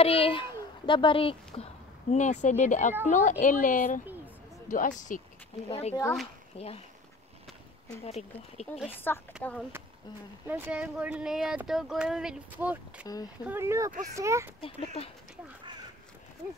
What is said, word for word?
Dabarik nese de aklo eller du asik. Barigo. Ja. Barigo. Inte sakta han. Mm. Men sen går ner, då går den väldigt fort. Mm. Kan vi löpa och se? Ja, löpa. Ja. Yes.